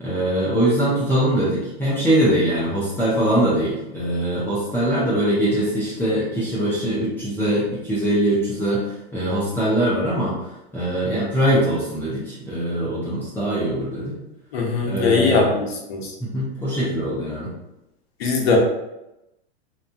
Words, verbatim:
Ee, o yüzden tutalım dedik. Hem şey de değil yani hostel falan da değil. Ee, hosteller de böyle gecesi işte kişi başı üç yüze, iki yüz elli üç yüze e, hosteller var ama e, yani private olsun dedik. E, odamız daha iyi olur dedik. Hı hı. Ya iyi Ee, yapmışsınız. hı hı, o şekilde oldu yani. Biz de